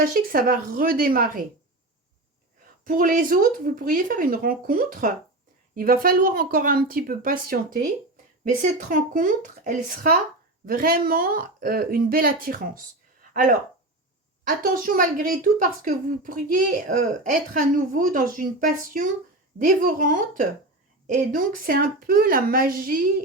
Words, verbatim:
Sachez que ça va redémarrer. Pour les autres, vous pourriez faire une rencontre. Il va falloir encore un petit peu patienter. Mais cette rencontre, elle sera vraiment euh, une belle attirance. Alors, attention malgré tout parce que vous pourriez euh, être à nouveau dans une passion dévorante. Et donc, c'est un peu la magie